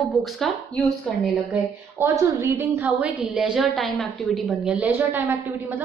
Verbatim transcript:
Books का use करने लग गए और जो रीडिंग था वो एक लेजर टाइम एक्टिविटी बन गया। लेजर टाइम एक्टिविटी मतलब